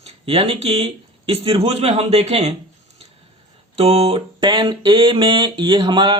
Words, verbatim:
यानी कि इस त्रिभुज में हम देखें तो टेन ए में ये हमारा